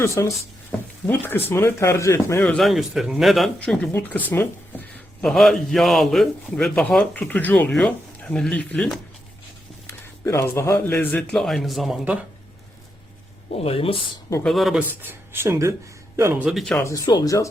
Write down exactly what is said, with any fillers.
yapıyorsanız but kısmını tercih etmeye özen gösterin. Neden? Çünkü but kısmı daha yağlı ve daha tutucu oluyor. Yani lifli. Biraz daha lezzetli aynı zamanda. Olayımız bu kadar basit. Şimdi yanımıza bir kase su alacağız.